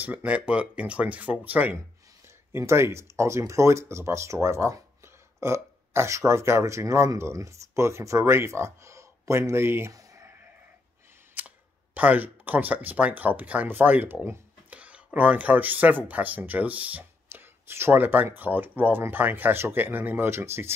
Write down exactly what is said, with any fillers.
network in twenty fourteen. Indeed, I was employed as a bus driver at Ashgrove Garage in London, working for Arriva, when the pay contactless bank card became available, and I encouraged several passengers to try their bank card rather than paying cash or getting an emergency